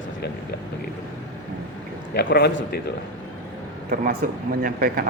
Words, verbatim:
saksikan juga begitu. Ya kurang lebih seperti itulah. Termasuk menyampaikan